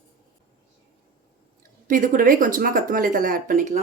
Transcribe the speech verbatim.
இப்போ இது கூடவே கொஞ்சமாக கொத்தமல்லி தழை ஆட் பண்ணிக்கலாம்.